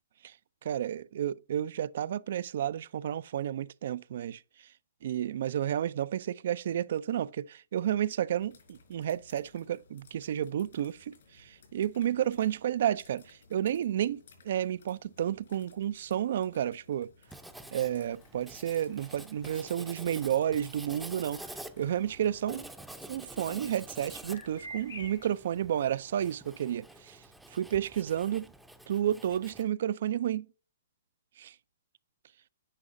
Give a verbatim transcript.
Cara, eu, eu já tava pra esse lado de comprar um fone há muito tempo, mas, e, mas eu realmente não pensei que gastaria tanto, não, porque eu realmente só quero um, um headset com micro- que seja Bluetooth e com microfone de qualidade, cara. Eu nem, nem é, me importo tanto com, com som, não, cara. Tipo, é, pode ser, não, pode, não precisa ser um dos melhores do mundo, não. Eu realmente queria só um, um fone, headset, Bluetooth com um microfone bom. Era só isso que eu queria. Fui pesquisando, tu, todos têm um microfone ruim.